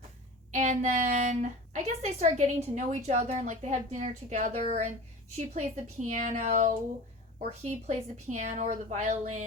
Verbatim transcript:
And then I guess they start getting to know each other, and like they have dinner together, and she plays the piano, or he plays the piano or the violin,